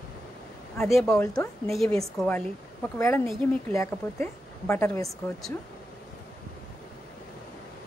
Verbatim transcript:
అదే బౌల్తో నెయ్యి వేసుకోవాలి. ఒకవేళ నెయ్యి మీకు లేకపోతే బటర్ వేసుకోవచ్చు.